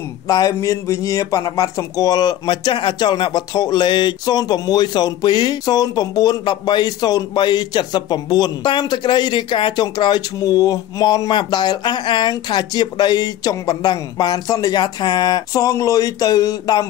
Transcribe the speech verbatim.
đại miền vì nhia bản mặt sầm col mà chắc à cho là bật thổ lệ xôn phẩm môi xôn pí xôn phẩm buôn đập bay xôn bay chặt sập phẩm buôn tam thực đây đi ca trong cõi mùa mòn map đại á an thà chiếp đây trong bản đằng bàn sân đại gia thà song lôi từ đam